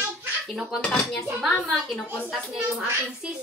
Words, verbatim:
Kinokontak niya si mama, kinokontak niya yung aking sis.